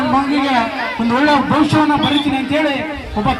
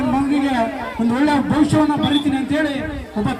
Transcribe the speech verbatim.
ಮಗುವಿಗೆ ಒಂದು ಒಳ್ಳೆ ಭವಿಷ್ಯವನ್ನು ಬರೀತೀನಿ ಅಂತೇಳಿ ಒಬ್ಬ